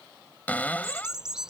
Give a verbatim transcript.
(no speech)